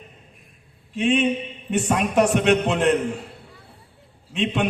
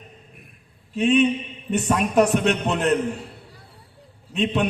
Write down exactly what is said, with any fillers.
की मी सांगता सभेत बोलेल, मी पण